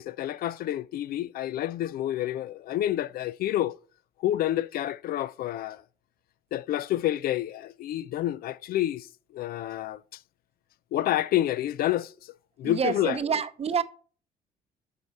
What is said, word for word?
It's telecasted in T V. I like this movie very much. I mean that the hero who done that character of uh, that plus two fail guy. Uh, he done actually is, uh, what acting here. He's done a s- s- Yes, beautiful we acting. are. We are